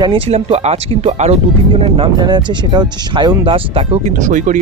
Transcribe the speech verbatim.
জানিয়েছিলাম। তো আজ কিন্তু আরও দু তিনজনের নাম জানা যাচ্ছে, সেটা হচ্ছে সায়ন দাস, তাকেও কিন্তু সই করিয়ে